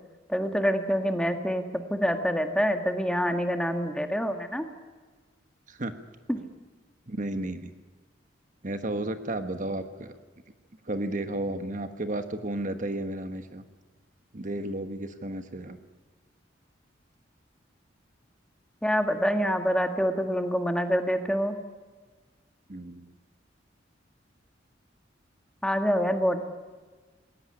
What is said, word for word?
तभी तो लड़कियों के मैसेज सब कुछ आता रहता है, तभी यहाँ आने का नाम ले रहे हो, है ना? नहीं नहीं नहीं, ऐसा हो सकता है? आप बताओ, आप कभी देखा हो आपने? आपके पास तो फ़ोन रहता ही है मेरा हमेशा, देख लो अभी किसका मैसेज है। क्या पता, यहाँ पर आते हो तो फिर उनको मना कर देते हो। हम्म। आ जाओ यार, बहुत